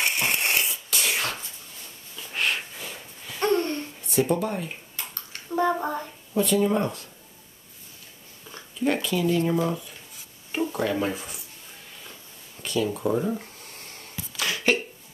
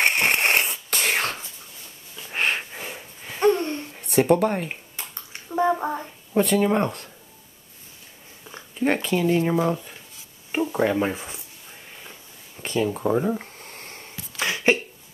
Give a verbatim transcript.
Say bye-bye. Bye-bye. What's in your mouth? You got candy in your mouth? Don't grab my camcorder. Hey!